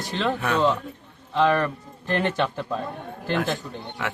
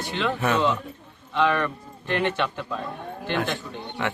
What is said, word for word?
ছিল তো আর ট্রেনে চাপতে পারে, ট্রেনটা ছুটে গেছে।